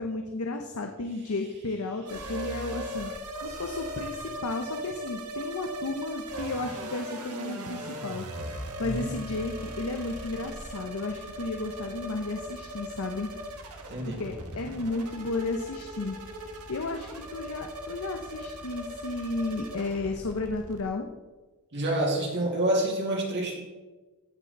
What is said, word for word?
É muito engraçado. Tem Jake Peralta, que ele é assim, como se fosse o principal, só que assim, tem uma turma que eu acho que vai ser também o principal. Mas esse Jake, ele é muito engraçado. Eu acho que tu ia gostar demais de assistir, sabe? Porque é muito bom de assistir. Eu acho que tu já, tu já assistisse é, Sobrenatural. Já assisti, eu assisti umas três,